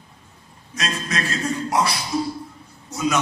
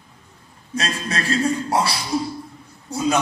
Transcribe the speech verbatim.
Meg, megint egy pasú.